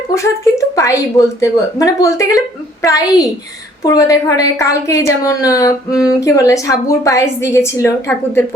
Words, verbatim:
প্রসাদ কিন্তু পাই বলতে মানে বলতে গেলে প্রায়ই পূর্বদের ঘরে। কালকেই যেমন কি বলে সাবুর পায়েস দিয়ে গেছিল ঠাকুরদের